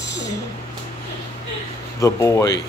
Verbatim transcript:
The boy.